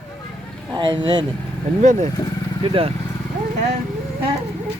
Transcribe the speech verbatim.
Amen. Amen. Sudah.